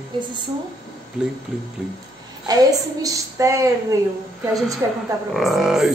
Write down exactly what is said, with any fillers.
Esse som? Plim, plim, plim. É esse mistério que a gente quer contar pra vocês. Ai.